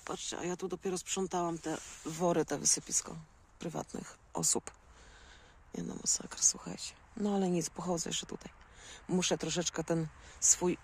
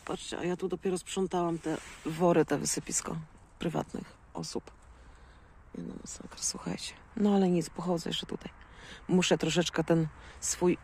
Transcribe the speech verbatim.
Patrzcie, a ja tu dopiero sprzątałam te wory, te wysypisko prywatnych osób. Jedna masakra, słuchajcie. No ale nic, pochodzę jeszcze tutaj. Muszę troszeczkę ten swój